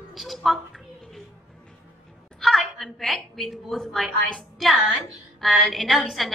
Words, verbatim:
Hi, I'm back with both my eyes done. And now Lisa